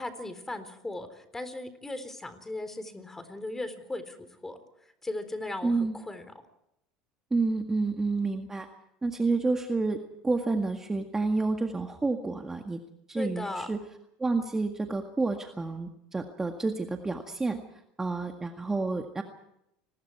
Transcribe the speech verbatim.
怕自己犯错，但是越是想这件事情，好像就越是会出错，这个真的让我很嗯。困扰。嗯嗯嗯，明白。那其实就是过分地去担忧这种后果了，以至对的。于是忘记这个过程着的自己的表现，呃，然后让